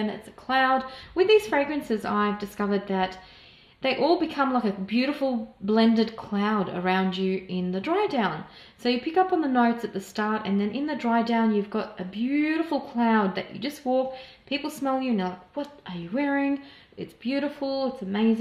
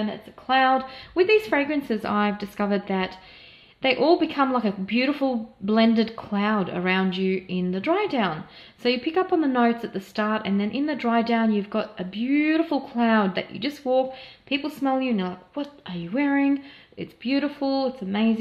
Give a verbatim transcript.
and it's a cloud. With these fragrances, I've discovered that they all become like a beautiful blended cloud around you in the dry down. So you pick up on the notes at the start, and then in the dry down you've got a beautiful cloud that you just walk, people smell you and they're like, what are you wearing? It's beautiful, it's amazing.